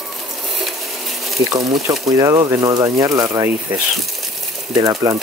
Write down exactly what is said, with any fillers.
y con mucho cuidado de no dañar las raíces de la planta.